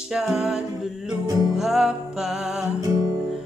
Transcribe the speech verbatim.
siya luluha pa.